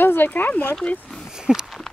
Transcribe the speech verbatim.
I was like, can I have more, please?